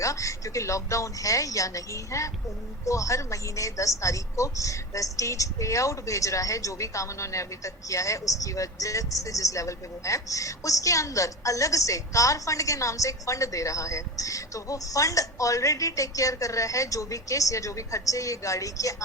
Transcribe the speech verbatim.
क्योंकि लॉकडाउन है या नहीं है, उनको हर महीने दस तारीख को वेस्टीज पे आउट भेज रहा है। जो भी काम उन्होंने अभी तक किया है उसकी वजह से जिस लेवल पे वो है, उसके अंदर अलग से कार फंड के नाम से एक फंड दे रहा है। तो वो फंड ऑलरेडी टेक केयर कर रहा है जो भी केस या जो भी खर्चे ये गाड़ी के